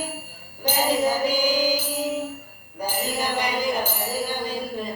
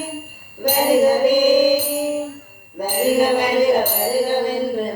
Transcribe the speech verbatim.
வருகவே வருக வருக வருகவென்று